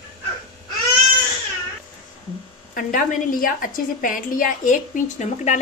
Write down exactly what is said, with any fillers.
अंडा मैंने लिया, अच्छे से फेंट लिया, एक पिंच नमक डाला।